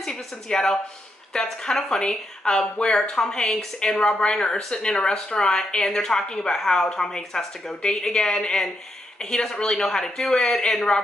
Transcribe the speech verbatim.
Sleepless in Seattle. That's kind of funny, um, where Tom Hanks and Rob Reiner are sitting in a restaurant and they're talking about how Tom Hanks has to go date again and he doesn't really know how to do it, and Rob